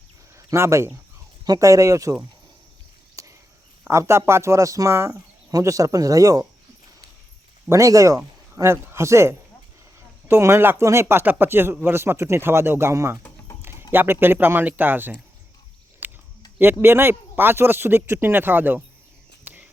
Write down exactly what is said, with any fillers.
ના ભાઈ, હું કહી રહ્યો છું, આવતા પાંચ વર્ષમાં હું જો સરપંચ રહ્યો, બની ગયો અને હશે તો મને લાગતું નહીં પાછલા પચીસ વર્ષમાં ચૂંટણી થવા દઉં ગામમાં. એ આપણી પહેલી પ્રામાણિકતા હશે. એક બે નહીં, પાંચ વર્ષ સુધી ચૂંટણીને થવા દો.